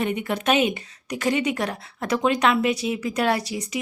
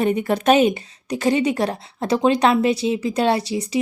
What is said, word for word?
खरेदी करता येईल ती खरेदी करा. आता कोणी तांब्याची, पितळाची, स्टील